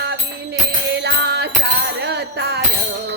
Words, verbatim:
विनेला सार तार